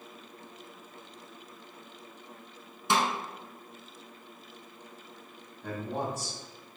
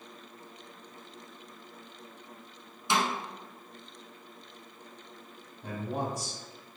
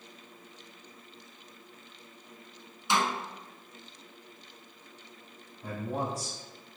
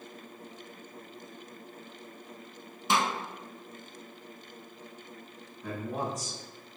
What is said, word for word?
And once